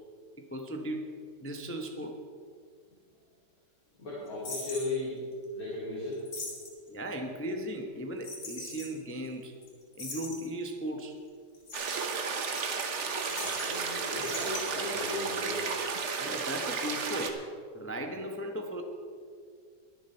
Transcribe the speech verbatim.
equals to di- digital sport. But officially recognition. Yeah, increasing. Even the Asian Games include esports. Yeah, that's a good sport. Right in the front of us.